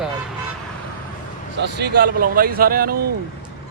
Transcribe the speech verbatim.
ਸਤਿ ਸ਼੍ਰੀ ਅਕਾਲ ਬੁਲਾਉਂਦਾ ਜੀ ਸਾਰਿਆਂ ਨੂੰ।